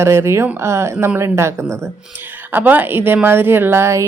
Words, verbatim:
കറിയും നമ്മൾ ഉണ്ടാക്കുന്നത്. അപ്പോൾ ഇതേമാതിരിയുള്ള ഈ